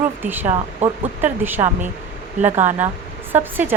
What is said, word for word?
पूर्व दिशा और उत्तर दिशा में लगाना सबसे ज़्यादा